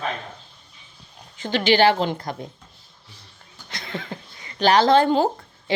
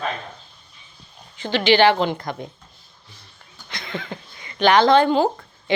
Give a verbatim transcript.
শুধু ড্রাগন খাবে লাল হয় মুখ